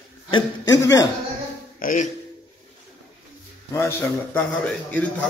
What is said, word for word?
انت انت فين؟ اهي ما شاء الله. تعال هذا يريد